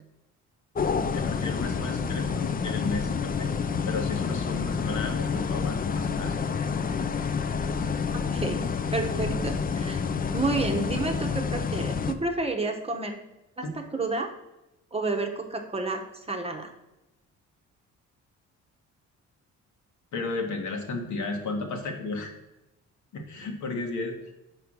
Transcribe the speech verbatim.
Ok, perfecto. Muy bien, dime tú qué prefieres. ¿Tú preferirías comer pasta cruda o beber Coca-Cola salada? Pero depende de las cantidades, cuánta pasta cruda. Porque si es,